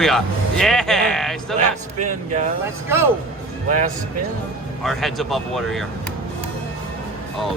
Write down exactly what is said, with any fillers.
We got, yeah, still got spin, guys. Let's go. Last spin. Our head's above water here. Oh.